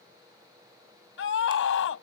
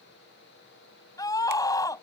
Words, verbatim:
(no speech)